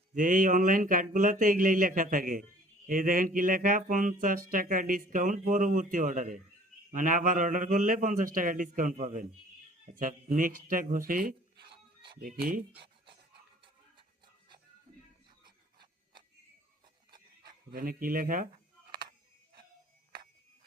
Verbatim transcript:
যে এই অনলাইন কার্ডগুলোতে এগুলাই লেখা থাকে। এই দেখেন কি লেখা, পঞ্চাশ টাকা ডিসকাউন্ট পরবর্তী অর্ডারে, মানে আবার অর্ডার করলে পঞ্চাশ টাকা ডিসকাউন্ট পাবেন। আচ্ছা নেক্সটটা ঘষি দেখি, এখানে কি লেখা,